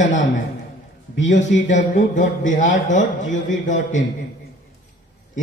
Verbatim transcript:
नाम है B O C W dot Bihar dot G O V dot in.